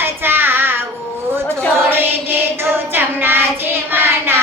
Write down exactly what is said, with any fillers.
બચાવો છોડી દીધું જમનાજી માં